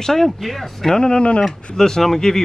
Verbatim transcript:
Saying? Yes. No, no, no, no, no. Listen, I'm gonna give you